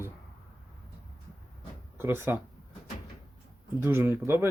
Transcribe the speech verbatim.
Краса. Дуже мені подобається.